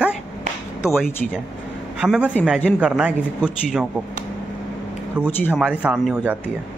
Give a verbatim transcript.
है। तो वही चीज़ है, हमें बस इमेजिन करना है किसी कुछ चीज़ों को और वो चीज़ हमारे सामने हो जाती है।